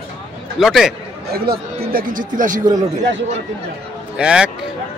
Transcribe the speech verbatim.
লটে এগুলো তিনটা কিনছি তিরাশি করে লটে এক